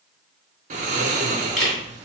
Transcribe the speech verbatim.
(no speech)